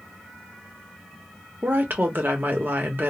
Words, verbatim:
Were I told that I might lie in bed